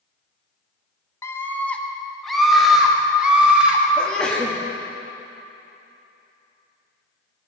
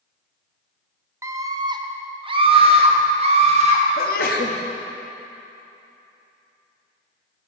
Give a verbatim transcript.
(no speech)